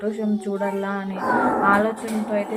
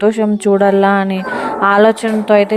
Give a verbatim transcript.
సంతోషం చూడాలా అనే ఆలోచనతో అయితే